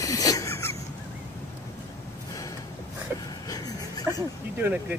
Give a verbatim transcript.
You're doing a good